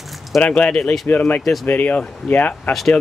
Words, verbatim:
But I'm glad to at least be able to make this video. Yeah, I still